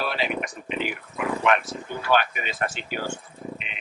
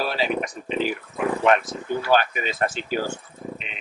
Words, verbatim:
en evitas el peligro, con lo cual si tú no accedes a sitios eh,